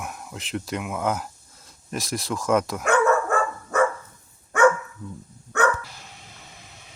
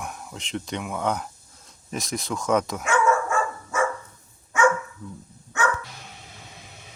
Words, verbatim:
ощутимо, а якщо суха, то